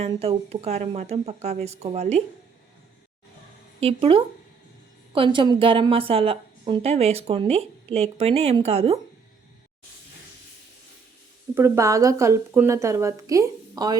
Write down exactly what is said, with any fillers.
అంత ఉప్పు కారం మాత్రం పక్కా వేసుకోవాలి. ఇప్పుడు కొంచెం గరం మసాలా ఉంటే వేసుకోండి, లేకపోయినా ఏం కాదు. ఇప్పుడు బాగా కలుపుకున్న తర్వాతకి ఆయిల్